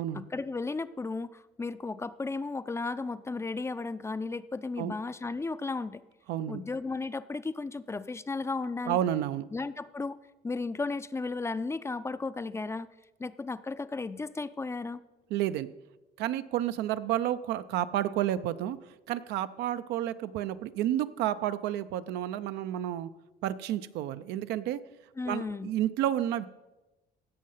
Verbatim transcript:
అవును. అక్కడికి వెళ్ళినప్పుడు మీకు ఒకప్పుడేమో ఒకలాగా మొత్తం రెడీ అవ్వడం కానీ, లేకపోతే మీ అవును. భాష అన్నీ ఒకలా ఉంటాయి. అవును. ఉద్యోగం అనేటప్పటికి కొంచెం ప్రొఫెషనల్‌గా ఉండాలి. అవునండి. అవును. ఇలాంటప్పుడు మీరు ఇంట్లో నేర్చుకున్న విలువలన్నీ కాపాడుకోగలిగారా? లేకపోతే అక్కడికక్కడ అడ్జస్ట్ అయిపోయారా? లేదండి. కానీ కొన్ని సందర్భాల్లో క కాపాడుకోలేకపోతాం. కానీ కాపాడుకోలేకపోయినప్పుడు ఎందుకు కాపాడుకోలేకపోతున్నాం అన్నది మనం మనం పరీక్షించుకోవాలి. ఎందుకంటే మనం హ్మ్. ఇంట్లో ఉన్న